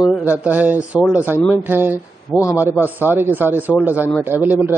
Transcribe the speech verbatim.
रहता है, solved assignment हैं, वो हमारे पास सारे के सारे सोल्ड असाइनमेंट अवेलेबल रहते हैं।